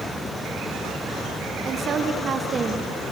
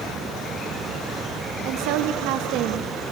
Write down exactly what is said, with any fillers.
And so he passed in.